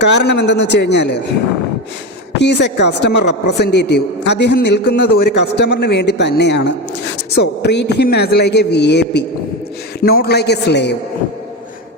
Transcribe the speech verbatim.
കാരണം എന്തെന്ന് വെച്ച് കഴിഞ്ഞാൽ ഹീസ് എ കസ്റ്റമർ റെപ്രസെൻറ്റേറ്റീവ്. അദ്ദേഹം നിൽക്കുന്നത് ഒരു കസ്റ്റമറിന് വേണ്ടി തന്നെയാണ്. So treat him as like A V A P, not like A slave.